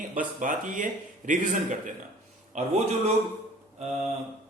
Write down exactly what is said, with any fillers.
बस बात ये है रिवीजन कर देना। और वो जो लोग